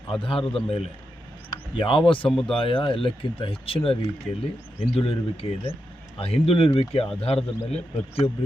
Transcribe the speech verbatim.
ಆಧಾರದ ಮೇಲೆ ಯಾವ ಸಮುದಾಯ ಎಲ್ಲಕ್ಕಿಂತ ಹೆಚ್ಚಿನ ರೀತಿಯಲ್ಲಿ ಹಿಂದುಳಿರುವಿಕೆ ಇದೆ, ಆ ಹಿಂದುಳಿರುವಿಕೆ ಆಧಾರದ ಮೇಲೆ ಪ್ರತಿಯೊಬ್ಬರಿಗೂ